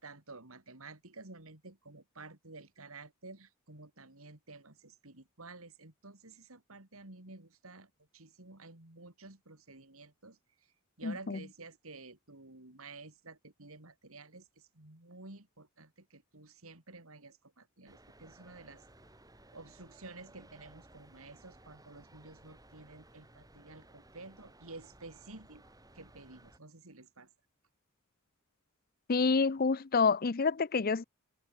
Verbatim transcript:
tanto matemáticas, obviamente, como parte del carácter, como también temas espirituales. Entonces, esa parte a mí me gusta muchísimo. Hay muchos procedimientos. Y ahora que Ujú. decías que tu maestra te pide materiales, es muy importante que tú siempre vayas con materiales, porque esa es una de las obstrucciones que tenemos como maestros cuando los niños no tienen el material concreto y específico que pedimos. No sé si les pasa. Sí, justo. Y fíjate que yo